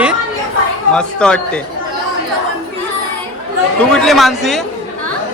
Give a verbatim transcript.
मस्त वाटते. तू कुठली मानसी?